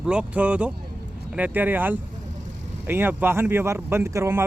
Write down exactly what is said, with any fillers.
block થયો હતો અને અત્યારે હાલ અહીંયા વાહન વ્યવહાર બંધ કરવામાં